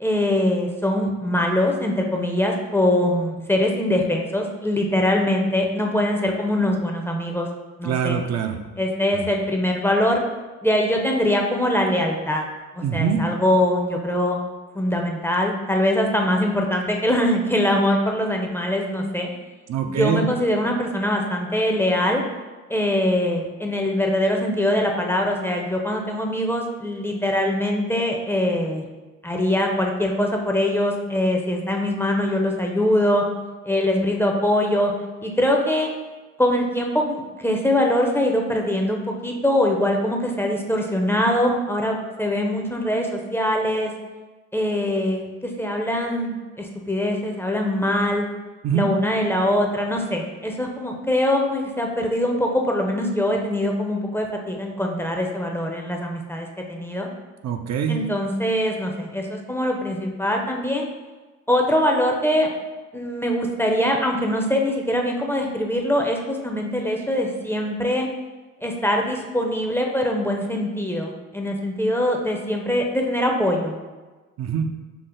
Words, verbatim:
eh, son malos, entre comillas, con seres indefensos, literalmente no pueden ser como unos buenos amigos, no Claro, sé. claro. Este es el primer valor. De ahí yo tendría como la lealtad, o sea, es Ujú. algo, yo creo, fundamental, tal vez hasta más importante que, la, que el amor por los animales, no sé. Yo me Okey. considero una persona bastante leal eh, en el verdadero sentido de la palabra, o sea, yo cuando tengo amigos, literalmente eh, haría cualquier cosa por ellos, eh, si está en mis manos, yo los ayudo, eh, les brindo apoyo y creo que con el tiempo que ese valor se ha ido perdiendo un poquito o igual como que se ha distorsionado, ahora se ve mucho en redes sociales, eh, que se hablan estupideces, se hablan mal la Ujú. una de la otra, no sé, eso es como, creo que se ha perdido un poco, por lo menos yo he tenido como un poco de fatiga en encontrar ese valor en las amistades que he tenido. Okey. Entonces, no sé, eso es como lo principal también. Otro valor que me gustaría, aunque no sé ni siquiera bien cómo describirlo, es justamente el hecho de siempre estar disponible, pero en buen sentido, en el sentido de siempre de tener apoyo. Ujú.